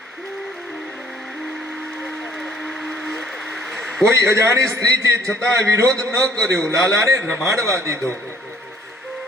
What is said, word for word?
કોઈ અજાણી સ્ત્રી છે છતાં વિરોધ ન કર્યો, લાલાને રમાડવા દીધો.